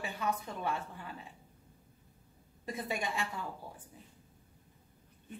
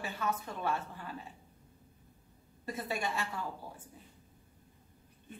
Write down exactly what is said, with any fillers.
been hospitalized behind that because they got alcohol poisoning. You